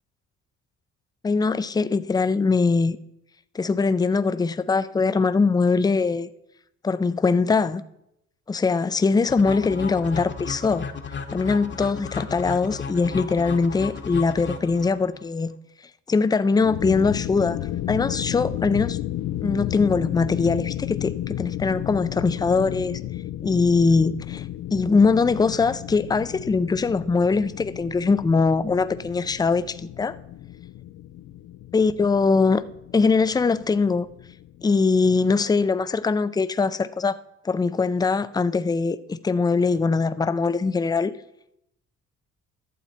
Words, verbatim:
Ay, no, es que literal me te súper entiendo porque yo cada vez que voy a armar un mueble por mi cuenta, o sea, si es de esos muebles que tienen que aguantar peso, terminan todos destartalados y es literalmente la peor experiencia porque siempre termino pidiendo ayuda. Además, yo al menos no tengo los materiales, viste que, te- que tenés que tener como destornilladores y, y un montón de cosas que a veces te lo incluyen los muebles, viste que te incluyen como una pequeña llave chiquita, pero en general yo no los tengo. Y no sé, lo más cercano que he hecho a hacer cosas por mi cuenta antes de este mueble y bueno, de armar muebles en general,